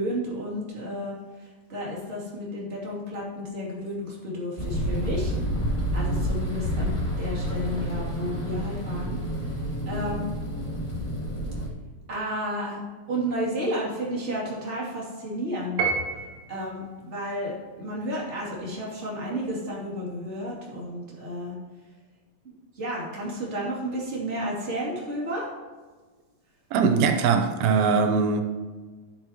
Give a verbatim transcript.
Und äh, da ist das mit den Betonplatten sehr gewöhnungsbedürftig für mich. Also zumindest an der Stelle, ja, wo wir halt waren. Ähm, äh, und Neuseeland finde ich ja total faszinierend, ähm, weil man hört, also ich habe schon einiges darüber gehört und äh, ja, kannst du da noch ein bisschen mehr erzählen drüber? Ähm, ja, klar. Ähm